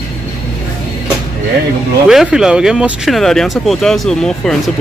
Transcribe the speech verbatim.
Yeah, you can blow up. Where you feel like we get most Trinidadian supporters or more foreign supporters?